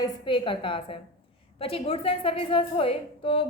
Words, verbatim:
Spray કરતા હશે. પછી ગુડ્સ એન્ડ સર્વિસીસ હોય તો